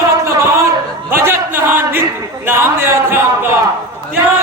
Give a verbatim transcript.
Budget नहा नित नाम लिया था आपका।